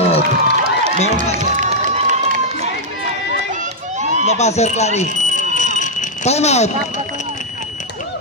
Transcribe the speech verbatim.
Meron pa sir. Ano pa sir, Clary? Time out.